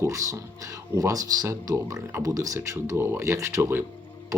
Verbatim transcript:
курсу. У вас все добре, а буде все чудово, якщо ви